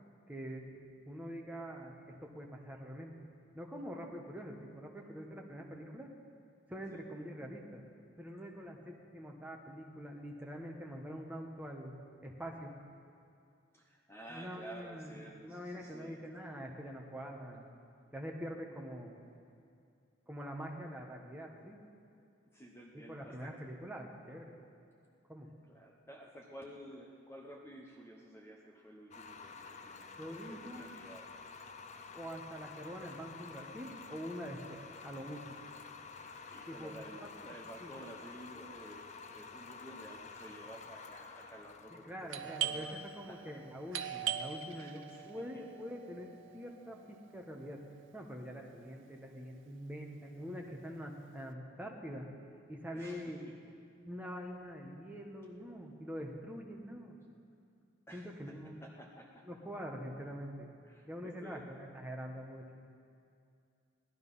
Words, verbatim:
que uno diga esto puede pasar realmente. No como Rápido y Furioso, tipo Rápido y Furioso, las primeras películas son entre comillas realistas, pero luego la séptima o octava película literalmente mandaron un auto al espacio. Ah, Una, claro, un- cierto, una sí, sí, vaina que uno dice, sí. nada, esto ya no cuadra. Ya se pierde como, como la magia de la realidad, ¿sí? Sí, te Tipo entiendo. las ¿Hasta, primeras películas, chévere. ¿Cómo? claro, hasta cuál, cuál Rápido y Furioso serías que fue el último Yo que, que pudiste digo, jugar? o hasta la que roban el banco en Brasil, o una después, a lo mucho. Tipo, Híjole, la del, la del Banco sí, Brasil eh, es un bucle real que se lleva acá, acalando sí, porque claro, claro, pero esa fue como que la última, la última, digo, puede, puede tener cierta física de realidad. No, pero ya la siguiente, la siguiente inventan una que está en la Antártida y sale una vaina del hielo, no, y lo destruyen, no. Siento que no, no cuadra, sinceramente. Ya uno dice, no, están estoy, exagerando mucho.